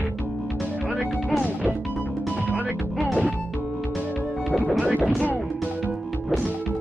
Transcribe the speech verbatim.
Sonic boom! Sonic boom! Sonic boom!